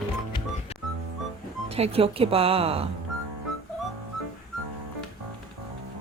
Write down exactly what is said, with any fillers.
잘 기억해봐.